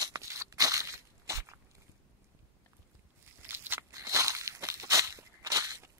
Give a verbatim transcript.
(no speech)